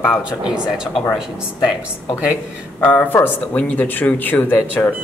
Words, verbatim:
about is that operation steps. Okay, uh, first we need to choose that uh,